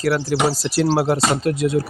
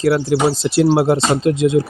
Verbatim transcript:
Kiran Tribhuvan, Sachin Magar, Santosh Jejurkar.